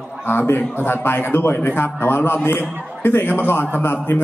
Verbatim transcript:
เบรกถัดไปกันด้วยนะครับแต่ว่ารอบนี้พิเศษกันมาก่อนสำหรับทีม